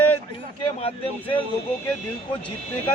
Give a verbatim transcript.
दिल के माध्यम से लोगों के दिल को जीतने का